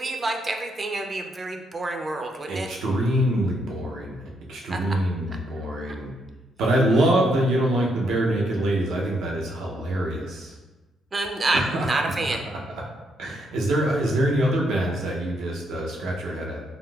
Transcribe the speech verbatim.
We liked everything, it would be a very boring world, wouldn't it? Extremely boring, extremely boring. But I love that you don't like the bare naked ladies, I think that is hilarious. I'm not not a fan. Is there, uh, is there any other bands that you just, uh, scratch your head at?